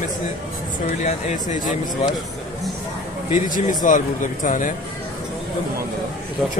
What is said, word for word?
söyleyen E S C'miz var. Vericimiz var burada bir tane.